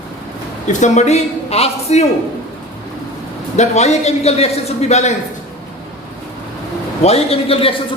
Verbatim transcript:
If somebody asks you that why a chemical reaction should be balanced, why a chemical reaction should